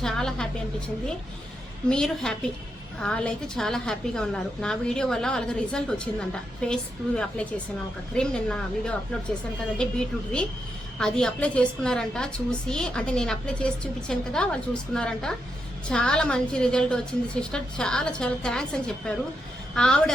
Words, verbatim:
చాలా హ్యాపీ అనిపించింది. మీరు హ్యాపీ, వాళ్ళైతే చాలా హ్యాపీగా ఉన్నారు. నా వీడియో వల్ల వాళ్ళకి రిజల్ట్ వచ్చిందంట. ఫేస్ అప్లై చేసిన ఒక క్రీమ్ నిన్న వీడియో అప్లోడ్ చేశాను కదండి, బీట్రూట్ది, అది అప్లై చేసుకున్నారంట. చూసి అంటే నేను అప్లై చేసి చూపించాను కదా, వాళ్ళు చూసుకున్నారంట. చాలా మంచి రిజల్ట్ వచ్చింది సిస్టర్, చాలా చాలా థ్యాంక్స్ అని చెప్పారు. ఆవిడ